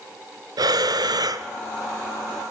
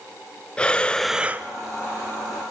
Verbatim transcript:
(no speech)